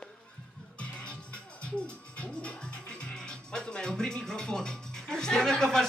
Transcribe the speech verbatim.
Mă, tu mi-ai oprit microfonul. Știam eu că faci